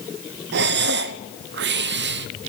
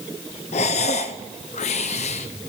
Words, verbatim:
(no speech)